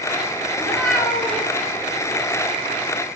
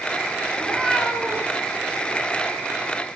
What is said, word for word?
(no speech)